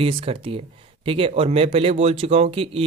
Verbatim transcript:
Increase करती है, ठीक है। और मैं पहले बोल चुका हूँ कि